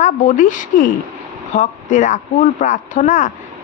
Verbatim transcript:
মা বলিস কি? ভক্তের আকুল প্রার্থনা